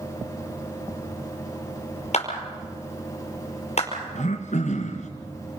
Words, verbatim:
(no speech)